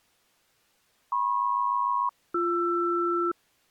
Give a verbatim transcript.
(no speech)